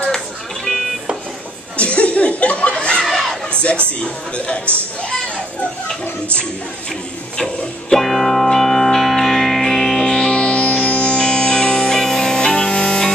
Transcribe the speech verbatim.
Zexy with X. One, two, three, four.